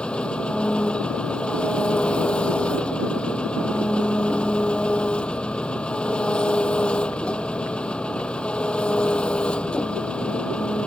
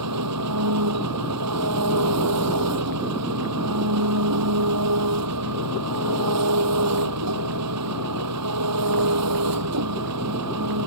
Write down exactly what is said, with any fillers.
(no speech)